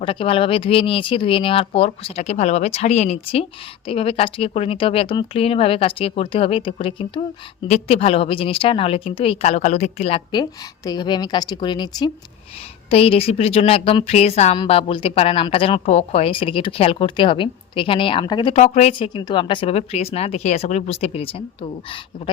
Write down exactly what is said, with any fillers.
ওটাকে ভালোভাবে ধুয়ে নিয়েছি। ধুয়ে নেওয়ার পর খোসাটাকে ভালোভাবে ছাড়িয়ে নিচ্ছি। তো এইভাবে কাজটিকে করে নিতে হবে, একদম ক্লিনভাবে কাজটিকে করতে হবে, এতে করে কিন্তু দেখতে ভালো হবে জিনিসটা, নাহলে কিন্তু এই কালো কালো দেখতে লাগবে। তো এইভাবে আমি কাজটি করে নিচ্ছি। তো এই রেসিপির জন্য একদম ফ্রেশ আম বা বলতে পারেন আমটা যেন টক হয় সেটাকে একটু খেয়াল করতে হবে। তো এখানে আমটা কিন্তু টক রয়েছে, কিন্তু আমটা সেভাবে ফ্রেশ না, দেখে আশা করি বুঝতে পেরেছেন। তো